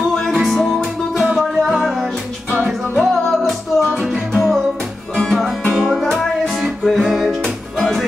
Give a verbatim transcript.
Eles estão indo trabalhar, a gente faz amor gostoso de novo. Vamos acordar esse prédio.